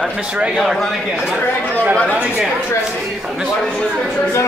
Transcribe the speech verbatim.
Uh, Mister Regular. Run again. Mister Regular, run again. Mister